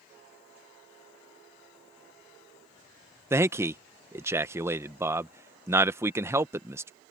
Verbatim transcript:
Thank ye, ejaculated Bob. Not if we can help it, Mister